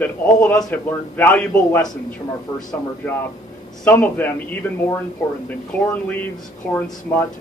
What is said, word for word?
that all of us have learned valuable lessons from our first summer job, some of them even more important than corn leaves, corn smut,